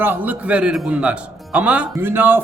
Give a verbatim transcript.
ferahlık verir bunlar. Ama münafık